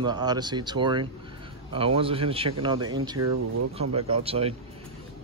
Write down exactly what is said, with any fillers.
The Odyssey Touring. Uh, once we finish checking out the interior, we will come back outside